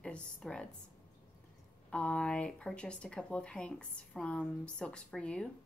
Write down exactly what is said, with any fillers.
is threads. I purchased a couple of hanks from Silks For You,